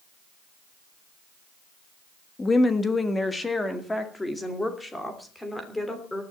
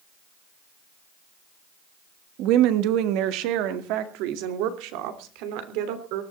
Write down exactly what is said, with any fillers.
Women doing their share in factories and workshops cannot get up early.